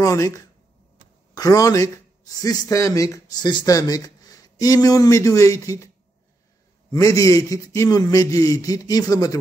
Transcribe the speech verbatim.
chronic, chronic, systemic, systemic, immune mediated, mediated, immune mediated inflammatory